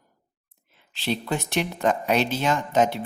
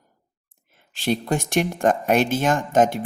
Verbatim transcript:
She questioned the idea that